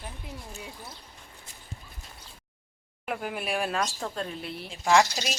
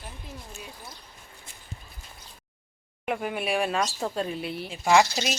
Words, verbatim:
Continue રહેજો. Family હવે નાસ્તો કરી લઈએ. ભાખરી